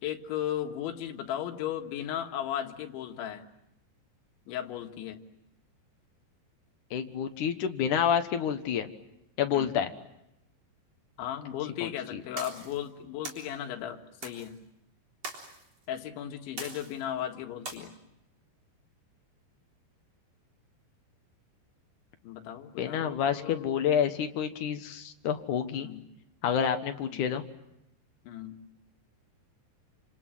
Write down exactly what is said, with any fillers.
एक वो चीज बताओ जो बिना आवाज के बोलता है या बोलती है। एक वो चीज जो बिना आवाज के बोलती है या बोलता है। हाँ बोलती कह सकते हो आप, बोल बोलती कहना ज्यादा सही है। ऐसी कौन सी चीज है जो बिना आवाज के बोलती है? बताओ, बताओ। बिना आवाज के बोले ऐसी कोई चीज तो होगी, अगर आपने पूछी है तो।